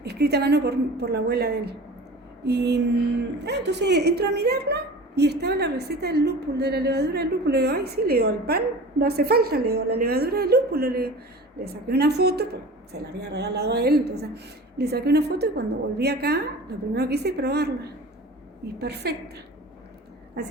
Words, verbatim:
escrita a mano por, por la abuela de él. Y ah, entonces entro a mirarla y estaba la receta del lúpulo, de la levadura del lúpulo. Le digo, ay, sí, le digo, al pan no hace falta, le digo, la levadura del lúpulo. Le digo, le saqué una foto, pues se la había regalado a él, entonces le saqué una foto y cuando volví acá, lo primero que hice es probarla. Y perfecta.